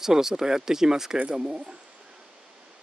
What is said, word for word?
そろそろやってきますけれども、